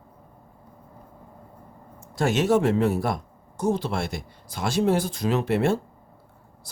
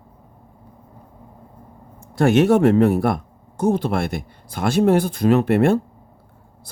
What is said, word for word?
자, 얘가 몇 명인가? 그거부터 봐야 돼. 사십 명에서 두 명 빼면